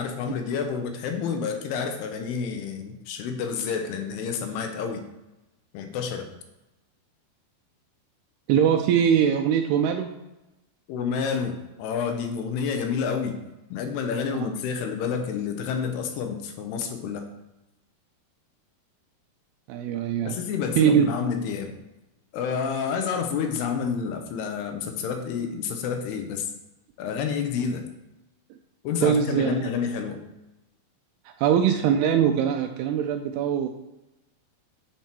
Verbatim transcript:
عارف عمرو دياب وبتحبه يبقى اكيد عارف اغانيه. الشريط ده بالذات لان هي سمعت قوي وانتشرت. اللي هو فيه اغنيه وماله. وماله، اه دي اغنيه جميله قوي، من اجمل الاغاني الرومانسيه خلي بالك اللي اتغنت اصلا في مصر كلها. ايوه ايوه. اساسي بس سيبك من في عمرو دياب. آه عايز اعرف ويجز عمل افلام مسلسلات ايه مسلسلات ايه بس اغاني ايه جديده. ويجز على فكره ويجز بيغني اغاني حلوه. اه ويجز فنان، وكلام الراب بتاعه